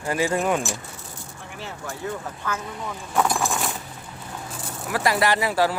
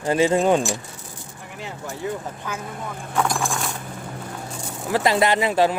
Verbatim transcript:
อันนี้ทั้งโน้นเลยอันนี้กว่าอยู่กับพังทั้งโน้นมันตั้งด้านยังตอน